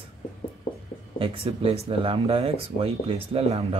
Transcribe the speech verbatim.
x place la lambda x, y place la lambda